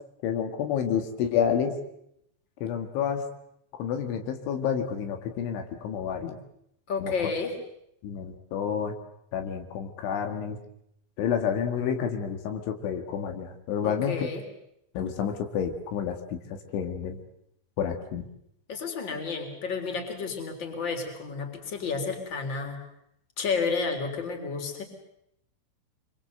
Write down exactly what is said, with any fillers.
que son como industriales, que son todas con unos ingredientes todos básicos, sino que tienen aquí como varios, Ok. como con pimentón, también con carnes. Entonces las hacen muy ricas y me gusta mucho pedir como allá. Pero Ok. realmente me gusta mucho pedir como las pizzas que venden por aquí. Eso suena bien, pero mira que yo sí no tengo eso, como una pizzería cercana, chévere, algo que me guste.